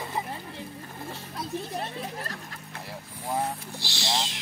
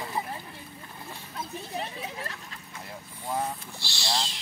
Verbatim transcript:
Ayo semua, ya.